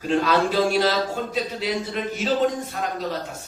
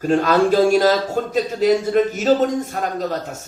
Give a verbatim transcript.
그는 안경이나 콘택트 렌즈를 잃어버린 사람과 같았습니다.